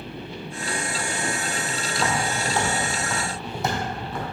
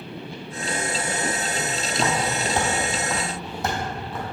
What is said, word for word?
(no speech)